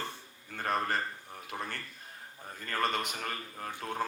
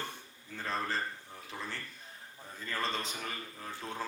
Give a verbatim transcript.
ഇന്ന് രാവിലെ തുടങ്ങി. ഇനിയുള്ള ദിവസങ്ങളിൽ ടൂർണമെന്റ്